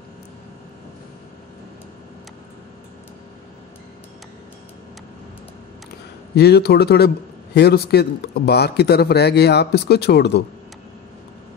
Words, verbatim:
ये जो थोड़े थोड़े हेयर उसके बाहर की तरफ रह गए, आप इसको छोड़ दो।